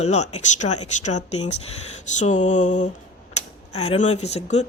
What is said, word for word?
a lot of extra extra things. So I don't know if it's a good